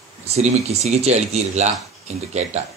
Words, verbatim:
சிறுமிக்கு சிகிச்சை அளித்தீர்களா என்று கேட்டார்.